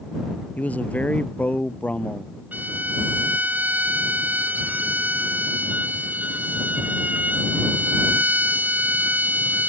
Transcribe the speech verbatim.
He was a very Beau Brummel.